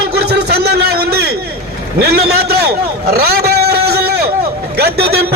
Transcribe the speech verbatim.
కూర్చుని చందంగా ఉంది. నిన్ను మాత్రం రాబోయే రోజుల్లో గద్దె దింపి